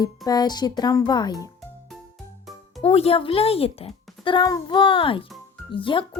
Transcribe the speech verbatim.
перші трамваї. Уявляєте, трамвай! Яку